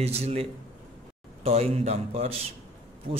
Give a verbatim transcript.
easily towing dumpers, push